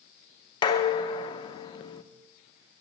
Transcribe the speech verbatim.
(no speech)